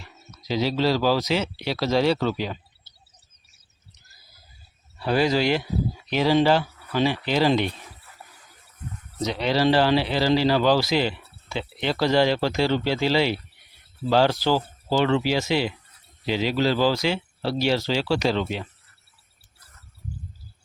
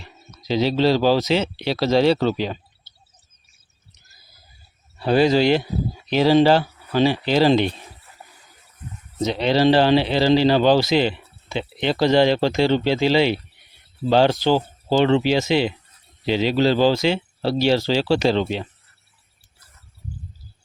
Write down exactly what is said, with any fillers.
જે રેગ્યુલર ભાવ છે એક હજાર એક રૂપિયા। હવે જોઈએ એરંડા અને એરંડી। જે એરંડા અને એરંડીના ભાવ છે તે એક હજાર એકોતેર રૂપિયાથી લઈ બારસો સોળ રૂપિયા છે, જે રેગ્યુલર ભાવ છે અગિયારસો એકોતેર રૂપિયા।